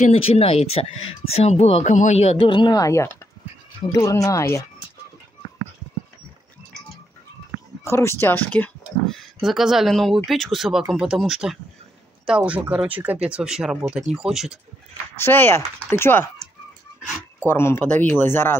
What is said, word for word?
И начинается. Собака моя дурная. Дурная. Хрустяшки. Заказали новую печку собакам, потому что та уже, короче, капец, вообще работать не хочет. Шея, ты чё? Кормом подавилась, зараза.